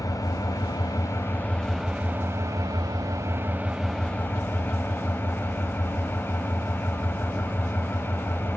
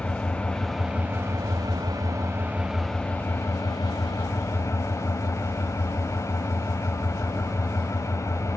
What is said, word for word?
(no speech)